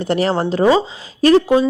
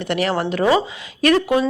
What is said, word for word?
தனியாக வந்துடும். இது கொஞ்சம்